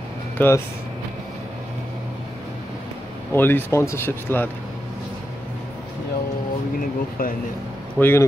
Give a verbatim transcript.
Because all these sponsorships, lad. Yo, what are we gonna go find it? What are you gonna